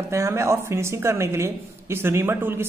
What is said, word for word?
करते हैं हमें और फिनिशिंग करने के लिए इस रिमर टूल की